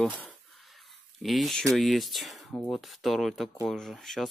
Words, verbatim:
И еще есть вот второй такой же. Сейчас